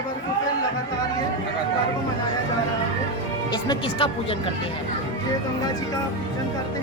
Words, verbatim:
लगातार ये लगातार को मनाया जा रहा है। इसमें किसका पूजन करते हैं? ये गंगा जी का पूजन करते हैं।